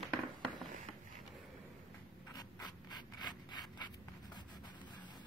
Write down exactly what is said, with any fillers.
(no speech)